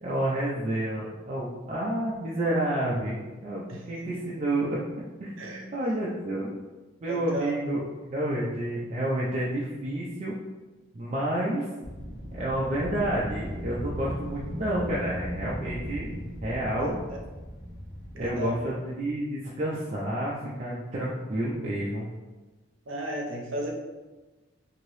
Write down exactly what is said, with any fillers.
É uma reserva. Oh, ah, miserável. Oh, quem te ensinou? Olha só, meu Então, amigo, realmente, realmente é difícil, mas é uma verdade. Eu não gosto muito, não, cara. É realmente real. é Eu verdade. gosto de descansar, ficar tranquilo mesmo. Ah, é, tem que fazer